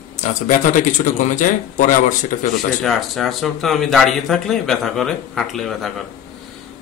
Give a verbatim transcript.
আচ্ছা, ব্যথাটা কিছুটা কমে যায়, পরে আবার সেটা ফেরত আসে। সেটা আসছে আসছে তো আমি দাঁড়িয়ে থাকলে ব্যথা করে, হাঁটলে ব্যথা করে।